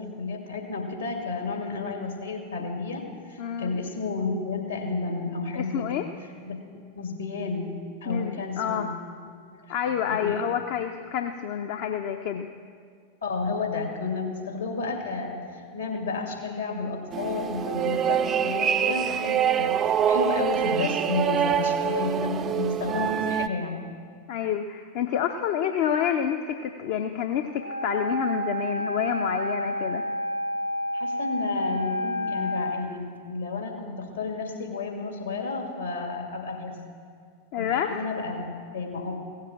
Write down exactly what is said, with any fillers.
في الكلية بتاعتنا وكده كنوع من أنواع الوسائل التعليمية، كان امم اسمه نسبيان تقريبا أو حاجة زي اسمه كده. ايه؟ نسبيان أو نز... اه كالسيوم. ايوه ايوه هو كاي كانسيون ده حاجه زي كده. اه هو ده كنا بنستخدمه بقى ك نعمل بقى أشكال لعب الأطفال ونعمل بقى شوية آه حلو قوي في الرسم والأشكال وكده، كنا بنستخدمه في كل حاجة يعني. ايوه انتي اصلا ايه الهوايه اللي نفسك تت... يعني كان نفسك تتعلميها من زمان، هوايه معينه كده؟ حاسة إن يعني بقى يعني لو أنا كنت أختار لنفسي هواية من وأنا صغيرة فأبقى الرسم، كنت حابة إن الرسم. أنا أبقى رسامة اه